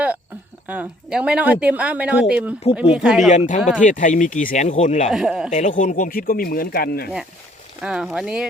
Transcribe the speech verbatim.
ยังไม่น้องไอติมอ่ะไม่น้องไอติมผู้ปลูกทุเรียนทั้งประเทศไทยมีกี่แสนคนล่ะแต่ละคนความคิดก็ไม่เหมือนกันนะเนี่ยอ่าวันนี้